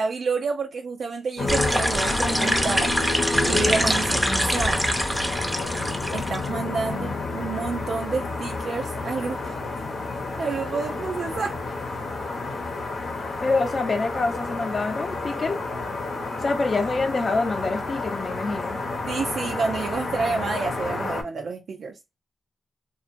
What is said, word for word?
Babilonia porque justamente yo hice están mandando un montón de stickers al grupo, al grupo de Princesa. Pero, o sea, ven acá, o sea, se mandaban con stickers. O sea, pero ya se habían dejado de mandar stickers, me imagino. Sí, sí, cuando yo contesté la llamada ya se habían dejado de mandar los stickers.